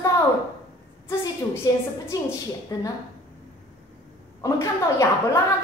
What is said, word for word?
道这些祖先是不敬虔的呢？我们看到亚伯拉罕